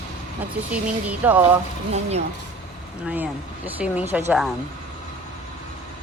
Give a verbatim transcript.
Nagsiswimming dito, oh. Tingnan nyo. Ayan. Nagsiswimming siya dyan.